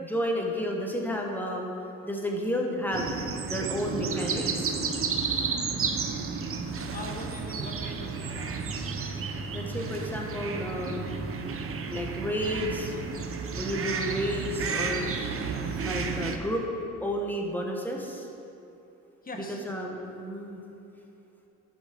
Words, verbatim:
Join a guild. Does it have, um, does the guild have their own mechanics? Let's say, for example, um, like raids, when you do raids or like uh, group only bonuses. Yes. Because um.